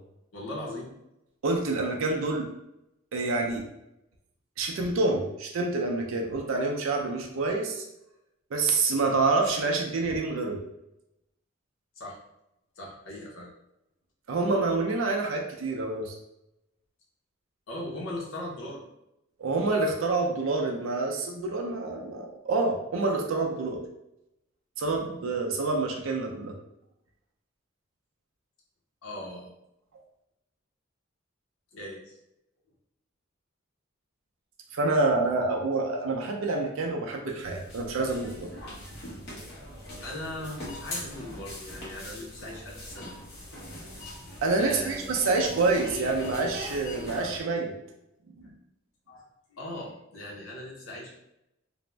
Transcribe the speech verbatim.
والله العظيم. قلت الامريكان دول يعني شتمتهم، شتمت الامريكان، قلت عليهم شعب مش كويس، بس ما تعرفش نعيش الدنيا دي من غيرهم. صح صح، حقيقة فعلا. هم مهونين علينا حاجات كتير أوي يا اسطى. اه، وهم اللي اخترعوا الدولار. وهم اللي اخترعوا الدولار، بس الدولار ما ما- اه هم اللي اخترعوا الدولار، سبب سبب مشاكلنا كلها. اه، جايز. فانا انا هو- انا بحب الامريكان وبحب الحياه، انا مش عايز اموت برضه. انا مش عايز اقول برضه، يعني انا نفسي اعيش ألف سنة. انا نفسي اعيش، بس اعيش كويس يعني، ما اعيش ما اعيش ميت. اه، يعني انا نفسي اعيش